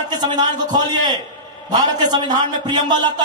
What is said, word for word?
के संविधान को खोलिए। भारत के संविधान में प्रियम्बल आता